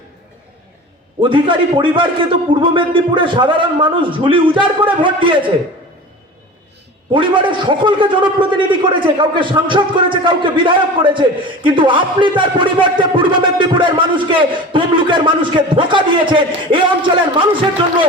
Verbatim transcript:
অধিকারী পরিবারকে তো পূর্ব মেদিনীপুরে সাধারণ মানুষ ঝুলি উজাড় করে ভোট দিয়েছে, পরিবারের সকলকে জনপ্রতিনিধি করেছে, কাউকে সাংসদ করেছে, কাউকে বিধায়ক করেছে, কিন্তু আপনি তার পরিবর্তে পূর্ব মেদিনীপুরের মানুষকে, তমলুকের মানুষকে ধোঁকা দিয়েছেন। এই অঞ্চলের মানুষের জন্য